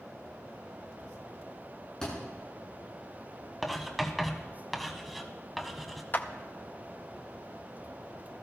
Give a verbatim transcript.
(no speech)